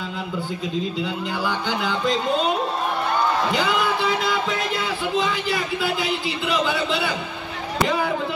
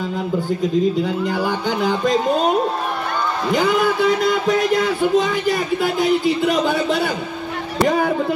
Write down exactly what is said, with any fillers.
Tangan bersihkan diri dengan nyalakan H P-mu. Nyalakan H P-nya semuanya. Kita nyanyi Cindro bareng-bareng. Biar betul.